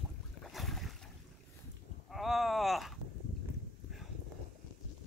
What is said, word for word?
Ah!